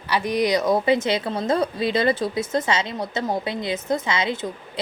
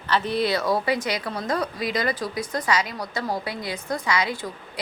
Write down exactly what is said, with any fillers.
అది ఓపెన్ చేయకముందు వీడియోలో చూపిస్తూ శారీ మొత్తం ఓపెన్ చేస్తూ శారీ చూ